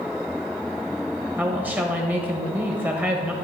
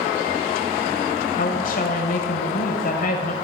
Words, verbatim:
I will try to make a move. I have